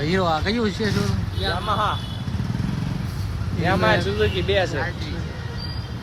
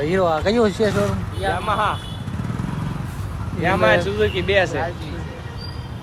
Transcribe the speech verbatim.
Hero આ કયો છે શોરૂમ? યામાહા યામાહા સુઝુકી બે છે.